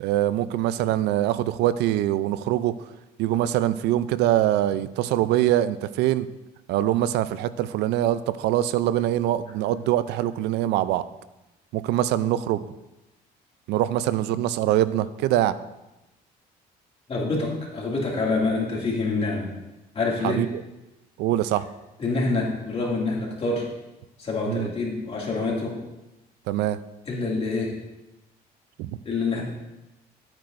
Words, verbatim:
آه، ممكن مثلا اخد اخواتي ونخرجوا، يجوا مثلا في يوم كده يتصلوا بيا انت فين، اقول لهم مثلا في الحته الفلانيه، قال طب خلاص يلا بينا ايه نوق- نقضي وقت حلو كلنا ايه مع بعض. ممكن مثلا نخرج، نروح مثلا نزور ناس قرايبنا كده يعني. أغبطك أغبطك على ما أنت فيه من نعمة. عارف ليه؟ حبيبي، قول يا صاحبي. لأن إحنا بالرغم إن إحنا كتار مم. سبعة وثلاثين و10 ماتوا، تمام. إلا اللي إيه؟ إلا إن إحنا